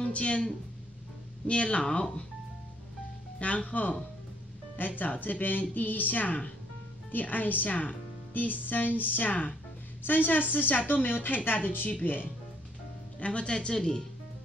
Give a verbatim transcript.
中间捏牢，然后来找这边第一下、第二下、第三下，三下四下都没有太大的区别，然后在这里